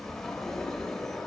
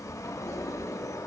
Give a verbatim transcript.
(no speech)